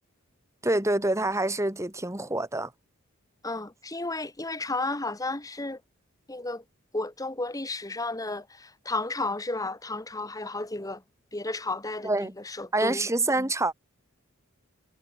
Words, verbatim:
对对对，它还是挺挺火的。嗯，是因为因为长安好像是那个国中国历史上的唐朝是吧？唐朝还有好几个别的朝代的那对，个首好像都。十三朝。